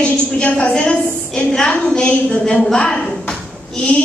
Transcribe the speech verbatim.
A gente podia fazer era entrar no meio do derrubado e